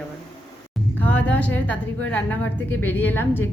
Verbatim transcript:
আবার খাওয়া দাওয়া সেরে তাড়াতাড়ি করে রান্নাঘর থেকে বেরিয়ে এলাম যে